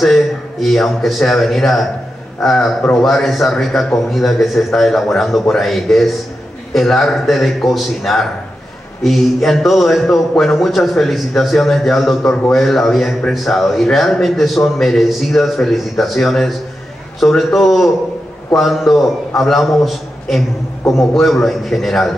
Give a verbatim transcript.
y aunque sea venir a, a probar esa rica comida que se está elaborando por ahí, que es el arte de cocinar. Y en todo esto, bueno, muchas felicitaciones ya el doctor Joel había expresado, y realmente son merecidas felicitaciones, sobre todo cuando hablamos en, como pueblo en general.